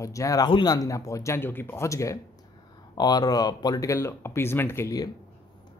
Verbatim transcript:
पहुंच जाएं, राहुल गांधी ना पहुंच जाएं, जो कि पहुंच गए और पॉलिटिकल अपीजमेंट के लिए।